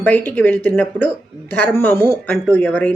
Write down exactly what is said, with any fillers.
బయటికి వెళ్తున్నప్పుడు ధర్మము అంటూ ఎవరైనా